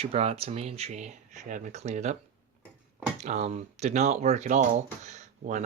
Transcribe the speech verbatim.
she brought it to me and she, she had me clean it up. Um, did not work at all when